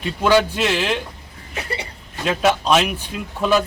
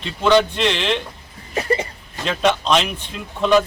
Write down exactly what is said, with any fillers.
ত্রিপুরার যে একটা আইন শৃঙ্খলা